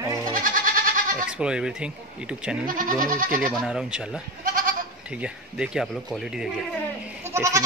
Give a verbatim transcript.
और explore everything YouTube channel दोनों के लिए बना रहा हूँ इंशाल्लाह। ठीक है, देखिए आप लोग क्वालिटी देखिए।